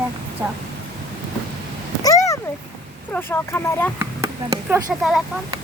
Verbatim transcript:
Co? Proszę o kamerę. Proszę telefon.